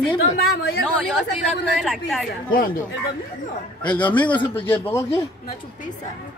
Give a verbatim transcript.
No, vamos, el no, yo estoy dando de lactar. ¿Cuándo? El domingo. ¿El domingo se ¿qué? ¿Pongo qué? Una chupiza.